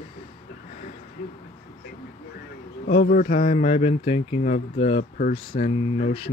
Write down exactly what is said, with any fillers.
Over time, I've been thinking of the person notion